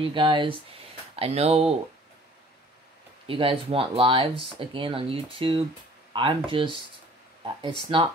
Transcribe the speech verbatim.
You guys, I know you guys want lives again on YouTube. I'm just, it's not